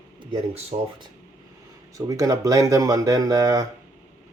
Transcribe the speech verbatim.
getting soft. So we're gonna blend them, and then uh,